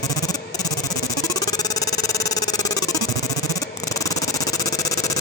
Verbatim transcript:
(no speech)